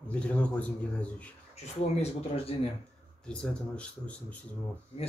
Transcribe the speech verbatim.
Дмитрий находится, Геннадьевич. Число, месяц, год рождения. тридцатое ноль шестое семьдесят седьмого.